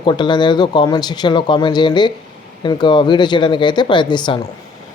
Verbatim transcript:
కొట్టాలనేది comment సెక్షన్లో comment చేయండి. నేను వీడియో చేయడానికి అయితే ప్రయత్నిస్తాను.